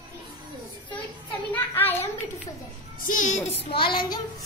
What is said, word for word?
So, Samina, I am beautiful then. She is small and